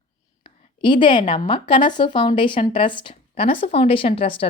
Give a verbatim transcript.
ಇದೇ ನಮ್ಮ ಕನಸು ಫೌಂಡೇಶನ್ ಟ್ರಸ್ಟ್. ಕನಸು ಫೌಂಡೇಶನ್ ಟ್ರಸ್ಟ್